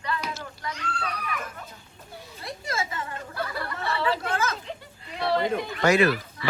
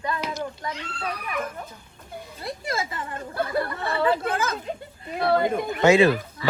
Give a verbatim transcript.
તારા રોટલા ની પૈડું